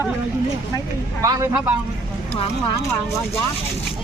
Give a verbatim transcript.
วางเลยครับวางวางวางวางวางยักษ์